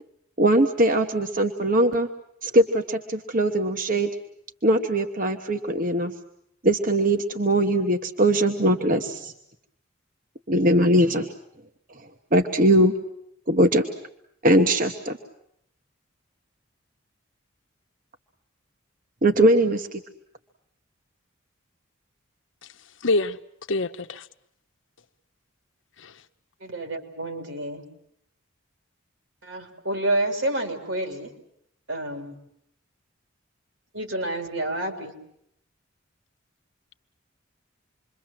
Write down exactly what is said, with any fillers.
one. Stay out in the sun for longer. Skip protective clothing or shade. Not reapply frequently enough. This can lead to more U V exposure, not less. Nimemaliza. Back to you, Kuboja and Shasta. Natumaini nimesikika. Clear, clear data. Dada Fundi, uh, ulioyasema ni kweli. Um, hii tunaanzia wapi?